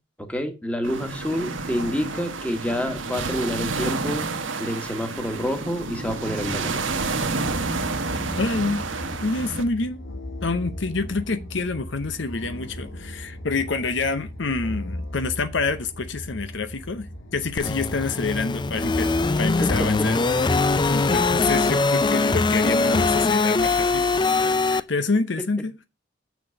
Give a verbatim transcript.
¿ok? La luz azul te indica que ya va a terminar el tiempo del semáforo en rojo y se va a poner en verde. Ah, ya está muy bien. Aunque yo creo que aquí a lo mejor no serviría mucho. Porque cuando ya mmm, cuando están parados los coches en el tráfico, casi casi ya están acelerando para, para empezar a avanzar. Entonces yo creo que lo que haría no es acelerar más rápido. Pero es muy interesante.